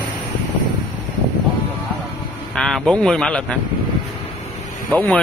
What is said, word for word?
À bốn mươi mã lực hả? bốn mươi